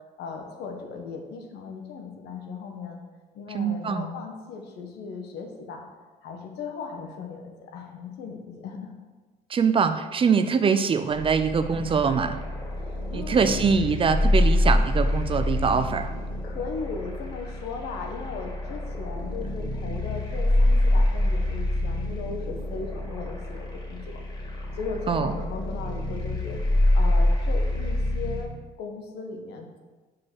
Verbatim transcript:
呃，挫折，也低沉了一阵子，但是后面因为没有真棒。放弃持续学习吧，还是最后还是顺利了起来，谢谢谢谢。真棒，是你特别喜欢的一个工作吗？你特嗯。心仪的、特别理想的一个工作的一个 offer。可以这么说吧，因为我之前就是投的这三次打分就是全部都是非常类似的工作。所以我经常能哦。够收到一个就是，呃，这一些公司里面